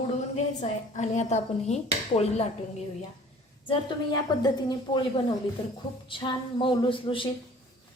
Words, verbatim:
उडवून घ्यायचं आहे आणि आता आपण ही पोळी लाटून घेऊया। जर तुम्ही या पद्धतीने पोळी बनवली तर खूप छान मऊ लुसलुशीत